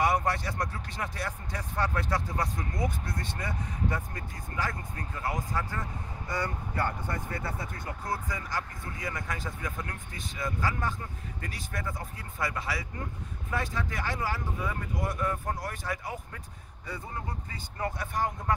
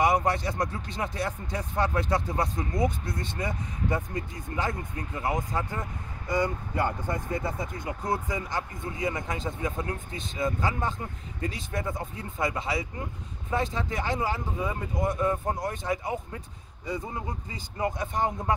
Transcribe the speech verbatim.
Da war ich erstmal glücklich nach der ersten Testfahrt, weil ich dachte, was für ein Murks, bis ich ne, das mit diesem Neigungswinkel raus hatte. Ähm, ja, das heißt, ich werde das natürlich noch kürzen, abisolieren, dann kann ich das wieder vernünftig äh, dran machen. Denn ich werde das auf jeden Fall behalten. Vielleicht hat der ein oder andere mit, äh, von euch halt auch mit äh, so einem Rücklicht noch Erfahrung gemacht.